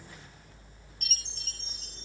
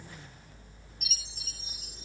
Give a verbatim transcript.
(no speech)